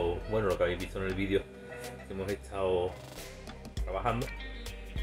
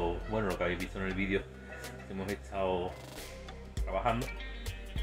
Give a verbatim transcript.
bueno, lo que habéis visto en el vídeo que hemos estado trabajando.